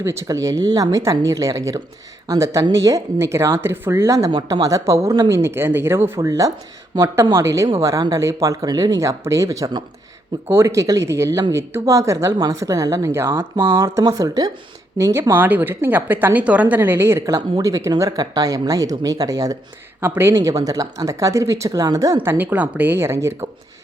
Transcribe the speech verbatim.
கதிர்வீச்சுக்கள் எல்லாமே தண்ணீரில் இறங்கிடும். அந்த தண்ணியை இன்றைக்கி ராத்திரி ஃபுல்லாக அந்த மொட்டை அதாவது பௌர்ணமி இன்றைக்கி அந்த இரவு ஃபுல்லாக மொட்டை மாடியிலையும் உங்கள் வராண்டாலேயோ பால்கனிலையும் நீங்கள் அப்படியே வச்சிடணும். உங்கள் கோரிக்கைகள் இது எல்லாம் எதுவாக இருந்தாலும் மனசுக்குள்ள நல்லா நீங்கள் ஆத்மார்த்தமாக சொல்லிட்டு நீங்கள் மாடி விட்டுட்டு நீங்கள் அப்படியே தண்ணி திறந்த நிலையிலே இருக்கலாம். மூடி வைக்கணுங்கிற கட்டாயம்லாம் எதுவுமே கிடையாது. அப்படியே நீங்கள் வந்துடலாம். அந்த கதிர்வீச்சுக்களானது அந்த தண்ணிக்குள்ளே அப்படியே இறங்கியிருக்கும்.